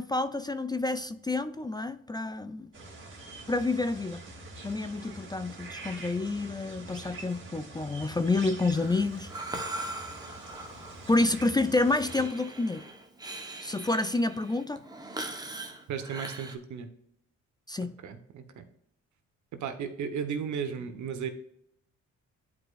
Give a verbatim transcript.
falta se eu não tivesse tempo, não é? Para, para viver a vida. Para mim é muito importante descontrair, passar tempo com, com a família, com os amigos. Por isso prefiro ter mais tempo do que dinheiro. Se for assim a pergunta... Preferes ter mais tempo do que dinheiro? Sim. Ok, ok. Epá, eu, eu, eu digo mesmo, mas é